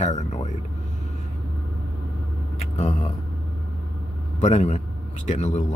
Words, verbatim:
paranoid. Uh, but anyway, it's getting a little